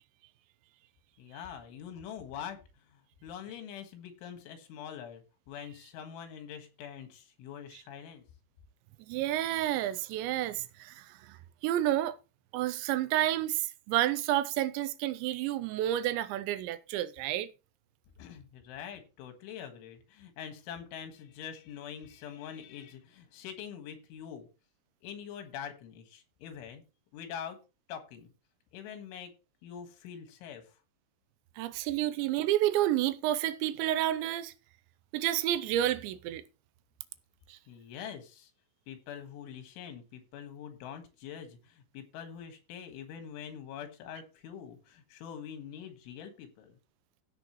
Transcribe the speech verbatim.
Yeah, you know what? Loneliness becomes smaller when someone understands your silence. Yes, yes. You know, or sometimes one soft sentence can heal you more than a hundred lectures, right? Right, totally agreed. And sometimes just knowing someone is sitting with you in your darkness, even without talking, even make you feel safe. Absolutely. Maybe we don't need perfect people around us. We just need real people. Yes, people who listen, people who don't judge, people who stay even when words are few. So we need real people.